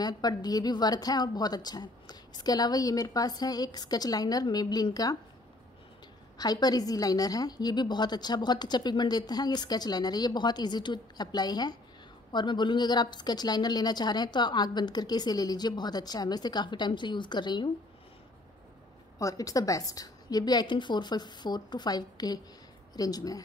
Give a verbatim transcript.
पर ये भी वर्थ है और बहुत अच्छा है। इसके अलावा ये मेरे पास है एक स्केच लाइनर, मेबलिन का हाइपर इजी लाइनर है। ये भी बहुत अच्छा बहुत अच्छा पिगमेंट देता है। ये स्केच लाइनर है, ये बहुत इजी टू अप्लाई है। और मैं बोलूँगी अगर आप स्केच लाइनर लेना चाह रहे हैं तो आँख बंद करके इसे ले लीजिए, बहुत अच्छा है। मैं इसे काफ़ी टाइम से यूज़ कर रही हूँ और इट्स द बेस्ट। ये भी I think four five four to five के रेंज में है।